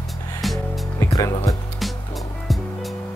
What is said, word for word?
Ini keren banget.